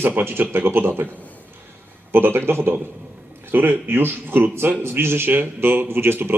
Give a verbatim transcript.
zapłacić od tego podatek. Podatek dochodowy, który już wkrótce zbliży się do dwudziestu procent.